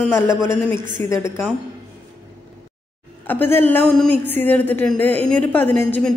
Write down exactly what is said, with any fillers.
നല്ലപോലെ ഒന്ന് മിക്സ് ചെയ്തെടുക്കാം. അപ്പോൾ ഇതെല്ലാം ഒന്ന് മിക്സ് ചെയ്തെടുത്തിട്ടുണ്ട്. ഇനി ഒരു പതിനഞ്ച് മിനിറ്റ്